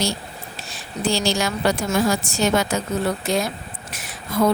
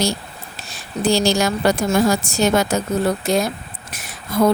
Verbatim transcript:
দিয়ে নিলাম। প্রথমে হচ্ছে পাতাগুলোকে